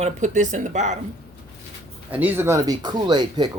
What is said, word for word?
I'm going to put this in the bottom. And these are going to be Kool-Aid pickles.